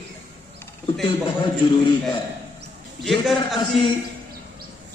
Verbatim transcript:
ਉੱਤੇ ਬਹੁਤ ਜ਼ਰੂਰੀ ਹੈ। ਜੇਕਰ ਅਸੀਂ